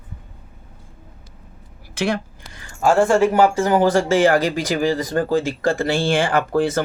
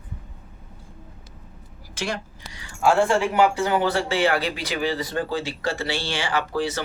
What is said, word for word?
ठीक है। आधा से अधिक माप इसमें हो सकता है, ये आगे पीछे भी, इसमें कोई दिक्कत नहीं है, आपको ये